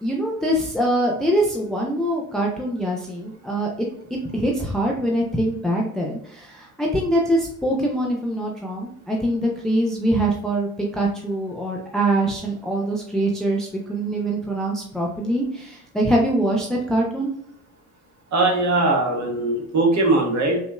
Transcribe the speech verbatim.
You know this. Uh, there is one more cartoon, Yasin. Uh, it it hits hard when I think back then. I think that is Pokemon, if I'm not wrong. I think the craze we had for Pikachu or Ash and all those creatures we couldn't even pronounce properly. Like, have you watched that cartoon? Ah, yeah, I mean, Pokemon, right?